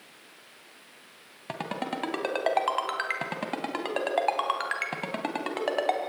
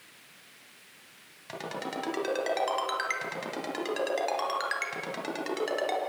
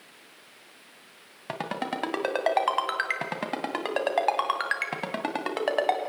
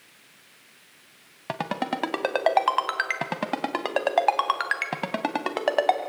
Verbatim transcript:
(no speech)